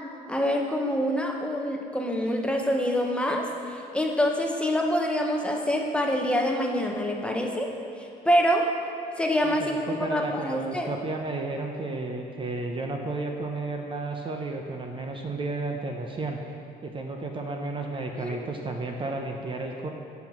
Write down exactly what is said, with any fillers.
a ver como una, un, como un ultrasonido más. Entonces sí lo podríamos hacer para el día de mañana, ¿le parece? Pero sería más Ok, sí, porque incómodo la para usted. colonoscopia me dijeron que, que yo no podía comer nada sólido con al menos un día de antelación y tengo que tomarme unos medicamentos también para limpiar el colon.